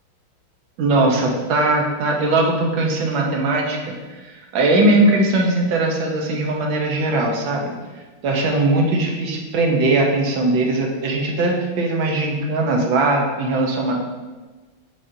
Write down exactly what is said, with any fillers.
Nossa, tá, tá. E logo porque eu ensino matemática, aí é mesmo que eles estão desinteressados assim de uma maneira geral, sabe? Tô achando muito difícil prender a atenção deles. A, a gente até fez umas gincanas lá em relação a